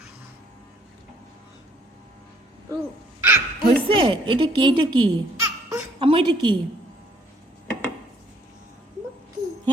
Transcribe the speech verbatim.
হয়েছে? এটা কি? এটা কি আম্মু? এটা কি?